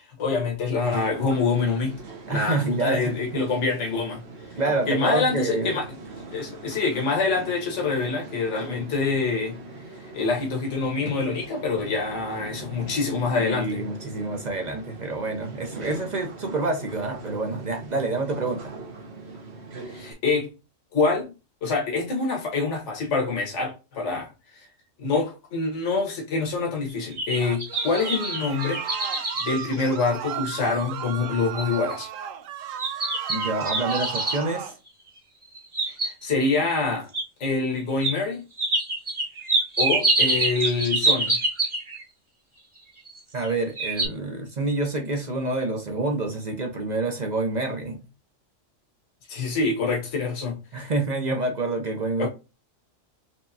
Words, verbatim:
Obviamente es la Gomu Gomu no Mi, la fruta de, de, que lo convierte en goma. Claro, que más adelante, que... Se, que más, es, sí, que más adelante de hecho se revela que realmente el Hito Hito no Mi modelo Nika, pero ya eso es muchísimo más adelante. Sí, muchísimo más adelante, pero bueno, eso, eso fue súper básico, ¿eh? Pero bueno, ya, dale, dame tu pregunta. Eh, ¿Cuál? O sea, esta es una, es una fácil para comenzar, para no, no que no sea una tan difícil. Eh, ¿Cuál es el nombre del primer barco que usaron los, los Mugiwaras? Ya, háblame de las opciones. Sería el Going Merry o el Sony. A ver, el Sony yo sé que es uno de los segundos, así que el primero es el Going Merry. Sí, sí, correcto, tienes razón. Yo me acuerdo que Going Merry...